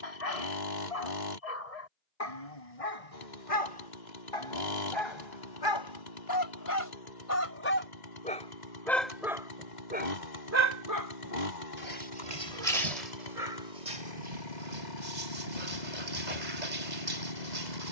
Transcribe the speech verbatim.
(no speech)